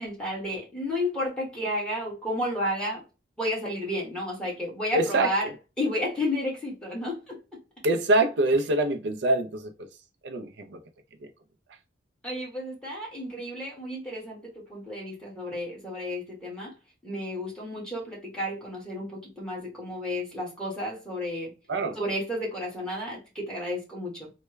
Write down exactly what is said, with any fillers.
mental de no importa qué haga o cómo lo haga, voy a salir bien, ¿no? O sea, que voy a Exacto, probar y voy a tener éxito, ¿no? exacto, ese era mi pensar, entonces, pues, era un ejemplo que te quería comentar. Oye, pues está increíble, muy interesante tu punto de vista sobre, sobre este tema. Me gustó mucho platicar y conocer un poquito más de cómo ves las cosas sobre, Claro, sobre estas de corazonada, así que te agradezco mucho.